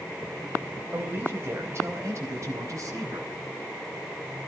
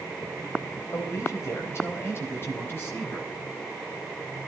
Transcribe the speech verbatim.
I will lead you there and tell Auntie that you want to see her.